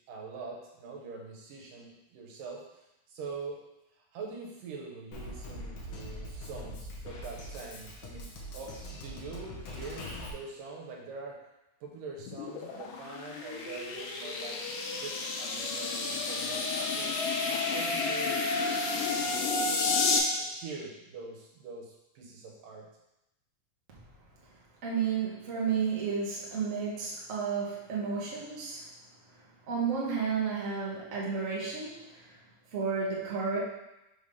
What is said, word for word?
a lot. No, you're a musician yourself. So how do you feel when you listen to songs from that time? I mean, oh, do you hear those songs? Like there are popular songs at the time, or they're just more like just a memory from that happened? How do you hear those those pieces of art? I mean, for me, it's a mix of emotions. On one hand, I have admiration for the courage